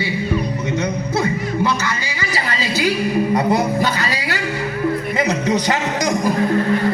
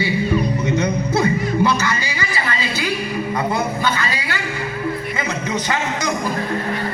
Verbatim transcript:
Begitu? Wih, makalengan jangan leci. Apa? Makalengan? Memang dosa tuh.